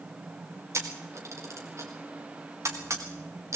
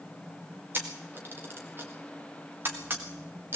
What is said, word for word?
(no speech)